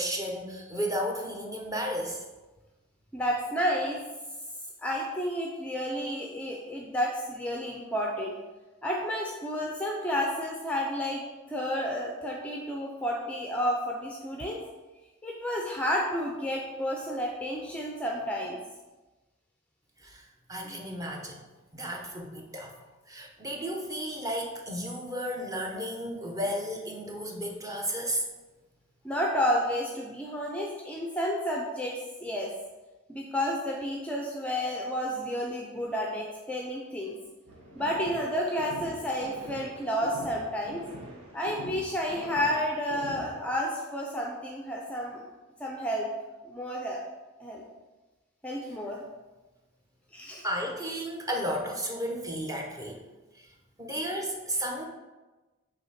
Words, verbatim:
question without feeling embarrassed. That's nice. I think it really it, it that's really important. At my school, some classes had like thir- thirty to forty or forty students. It was hard to get personal attention sometimes. I can imagine that would be tough. Did you feel like you were learning well in those big classes? Not always, to be honest. In some subjects, yes, because the teachers were was really good at explaining things. But in other classes, I felt lost sometimes. I wish I had uh, asked for something, some some help, more help, help more. I think a lot of students feel that way. There's some